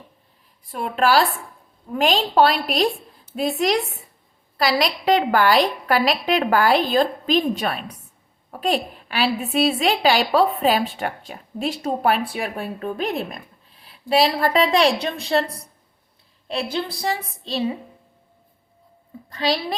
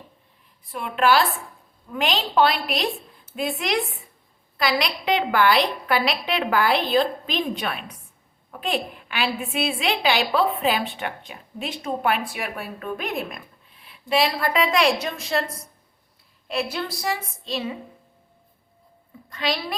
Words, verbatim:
So TRAS main point is this is connected by connected by your pin joints. Okay, and this is a type of frame structure. These two points you are going to be remember. Then what are the assumptions? Assumptions in finding